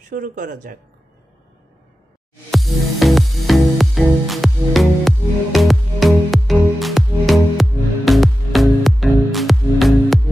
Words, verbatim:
শুরু করা যাক।